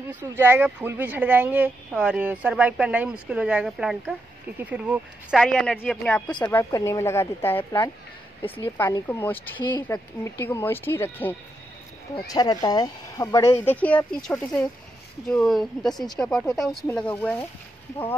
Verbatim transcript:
भी सूख जाएगा, फूल भी झड़ जाएंगे और सर्वाइव करना ही मुश्किल हो जाएगा प्लांट का, क्योंकि फिर वो सारी एनर्जी अपने आप को सर्वाइव करने में लगा देता है प्लांट। इसलिए पानी को मोस्ट ही रख मिट्टी को मोस्ट ही रखें तो अच्छा रहता है। और बड़े देखिए आप ये छोटे से जो दस इंच का पॉट होता है उसमें लगा हुआ है, बहुत